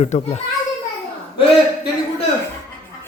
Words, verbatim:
युट्यूबला